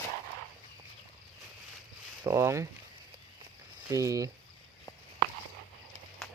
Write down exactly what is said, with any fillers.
สองสี่